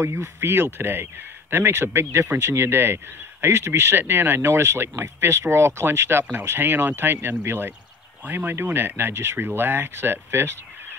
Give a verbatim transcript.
you feel today. That makes a big difference in your day. I used to be sitting there and I noticed like my fists were all clenched up and I was hanging on tight, and I'd be like, why am I doing that? And I just relax that fist.